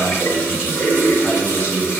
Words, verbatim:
Thank you.